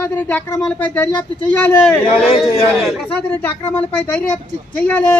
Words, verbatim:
ప్రసాద్ రెడ్డి అక్రమాలపై దర్యాప్తు చేయాలి. ప్రసాద్ రెడ్డి అక్రమాలపై దర్యాప్తు చేయాలి.